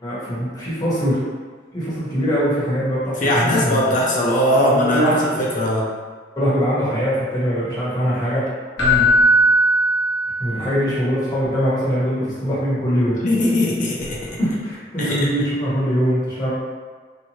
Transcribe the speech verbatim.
Ah, في في فصل في فصل كبير قوي في حاجات بقى في بتحصل احداث بقى معاه. بتحصل، اه ما انا كل نفس واحد الفكره. كل واحد بيبقى عنده حياة، فالتاني ما بيبقاش عارف عنها حاجة. مم. والحاجة دي مش موجودة في صحاب الجامعة مثلا، يعني دول بتصطبح بيهم كل يوم. انت بتيجي تشوفها كل يوم، انت مش عارف